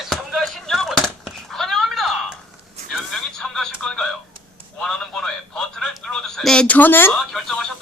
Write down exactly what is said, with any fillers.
참가하신 여러분 환영합니다. 몇 명이 참가하실 건가요? 원하는 번호에 버튼을 눌러주세요. 네, 저는